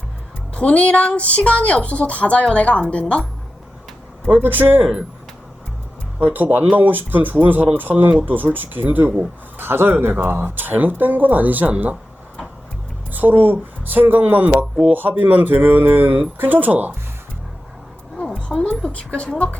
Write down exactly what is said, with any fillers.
돈이랑 시간이 없어서 다자연애가 안 된다? 아니 그치. 아니, 더 만나고 싶은 좋은 사람 찾는 것도 솔직히 힘들고 다자연애가 잘못된 건 아니지 않나? 서로 생각만 맞고 합의만 되면은 괜찮잖아. 어, 한 번도 깊게 생각해